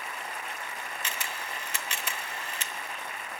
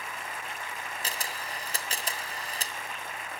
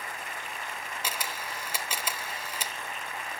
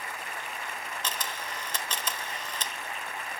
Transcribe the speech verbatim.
(no speech)